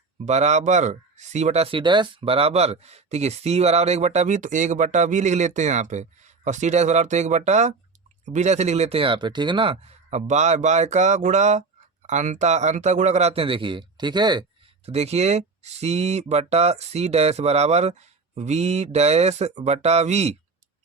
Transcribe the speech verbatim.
बराबर सी बटा C dash बराबर, ठीक है, सी बराबर एक बटा बी, तो एक बटा बी लिख लेते हैं यहाँ पे, और सी डैश बराबर तो एक बटा बी डैश लिख लेते हैं यहाँ पे, ठीक है ना। अब बाय बाय का गुणा अंता अंता गुणा कराते हैं, देखिए, ठीक है। तो देखिए सी बटा सी डैश बराबर वी डैश बटा वी,